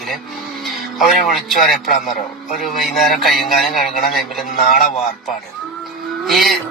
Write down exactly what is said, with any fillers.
അവര് വിളിച്ചു പറയാം എപ്പോഴാന്നറിയോ, ഒരു വൈകുന്നേരം കയ്യും കാലം കഴുകണ ടൈമില് നാളെ വാർപ്പാണ്. ഈ